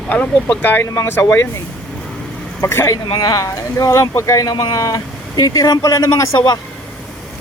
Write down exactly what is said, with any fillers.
Alam ko pagkain ng mga sawa yan eh. Pagkain ng mga, hindi ko alam pagkain ng mga, tinitirahan pala ng mga sawa.